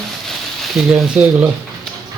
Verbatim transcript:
কী গেছে এগুলো?